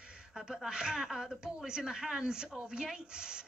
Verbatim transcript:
Uh, but the, ha uh, the ball is in the hands of Yates.